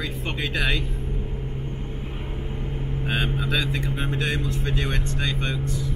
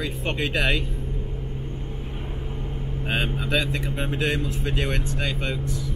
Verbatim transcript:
Very foggy day. Um, I don't think I'm going to be doing much videoing today, folks.